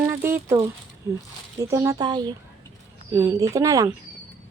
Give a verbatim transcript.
na dito. Dito na tayo. Dito na lang.